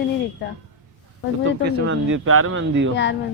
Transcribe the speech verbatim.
नहीं दिखता बस मुझे तुम किस में अंधी हो? प्यार में अंधी हो? प्यार में